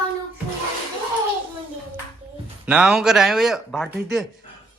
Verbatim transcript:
ના હું કરે આવ્યો બહાર થઈ દે